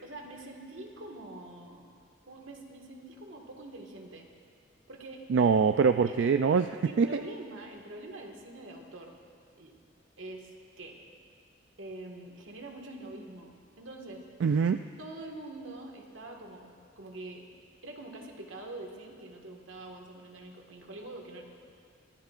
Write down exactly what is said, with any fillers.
O sea, me sentí como, como me, me sentí como poco inteligente, porque No, pero ¿por qué? No. el, el problema, el problema del cine de autor es que eh, genera mucho esnovismo. Entonces, Ujú. todo el mundo estaba como, como que era como casi pecado decir que no te gustaba Once Upon a Time in Hollywood o que no,